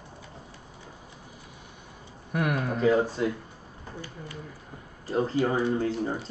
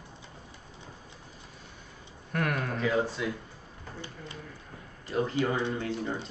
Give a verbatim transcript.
Hmm. Okay, let's see. Oki are an amazing artist.